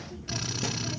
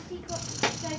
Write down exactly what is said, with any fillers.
He got so